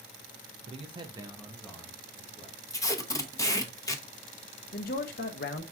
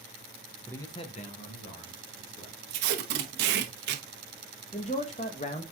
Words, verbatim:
putting his head down on his arm and slept. When George got round